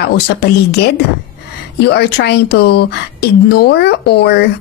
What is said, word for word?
tao sa paligid. You are trying to ignore or